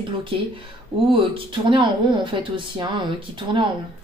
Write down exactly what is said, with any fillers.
bloqué ou euh, qui tournait en rond en fait aussi, hein, euh, qui tournait en rond.